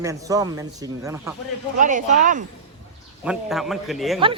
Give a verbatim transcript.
แมนซ่อมแมนสิงกันเนาะว่าเดี๋ยวซ่อมมันมันขึ้นเองมัน